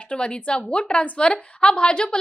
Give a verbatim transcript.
राष्ट्रवादीचा vote transfer हा भाजप